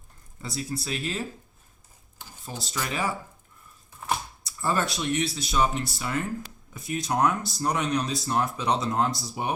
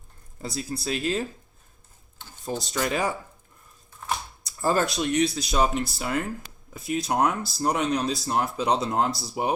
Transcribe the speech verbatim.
As you can see here, falls straight out. I've actually used the sharpening stone a few times, not only on this knife but other knives as well.